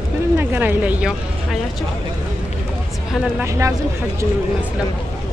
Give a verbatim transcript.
ምንም ነገር አይለየው አያችሁ ሱብሃንአላህ ላዝም ሐጅ ነው የሚመስለው